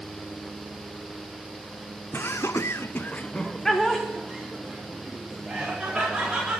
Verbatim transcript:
(no speech)